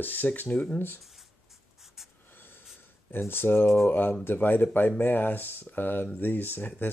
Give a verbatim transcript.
six newtons. And so um, divided by mass, um, these this